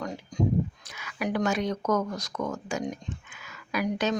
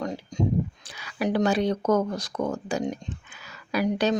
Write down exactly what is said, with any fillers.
చేసుకోండి. అంటే మరీ ఎక్కువ పోసుకోవద్దండి. అంటే